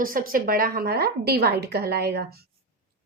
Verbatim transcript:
तो सबसे बड़ा हमारा डिवाइड कहलाएगा।